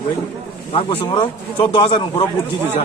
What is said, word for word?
রাখবো চোদ্দ হাজার উপর বুট দিতে যা